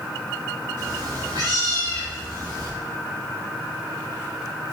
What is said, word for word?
(no speech)